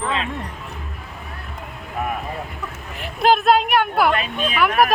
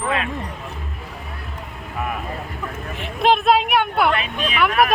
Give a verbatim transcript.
डर जाएंगे हम तो हम तो